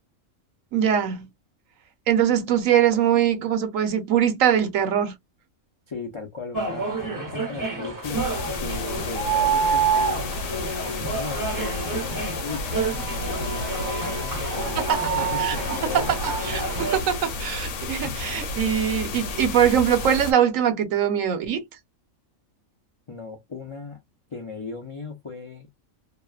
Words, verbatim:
Ya. Entonces tú sí eres muy, ¿cómo se puede decir? Purista del terror. Sí, tal cual, o sea, me encantan las películas que de verdad dicen, ah, esto le pasó a tal persona, esto es real, cosas así que me aterran. Y, y, y, por ejemplo, ¿cuál es la última que te dio miedo? ¿It? No, una que me dio miedo fue